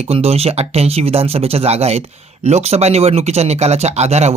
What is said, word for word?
एकूण दोनशे अठ्ठ्याऐंशी विधानसभेच्या जागा आहेत. लोकसभा निवडणुकीच्या निकालाच्या आधारावर